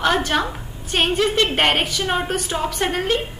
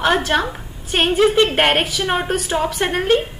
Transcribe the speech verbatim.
A jump changes the direction or to stop suddenly.